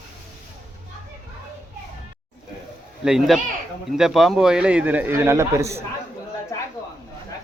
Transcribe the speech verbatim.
இல்லை இந்த இந்த பாம்பு வகையில் இது இது நல்ல பெருசு.